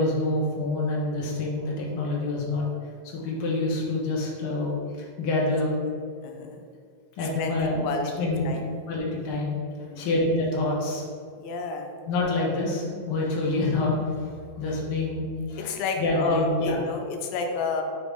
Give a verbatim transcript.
was no phone and this thing, the technology was not. So people used to just uh, gather and Spending uh, quality spend time. quality time Mm. sharing their thoughts. Not like this virtually and all, just being It's like, uh, gathering. you Yeah, know, it's like a